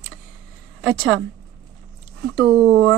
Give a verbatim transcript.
अच्छा, तो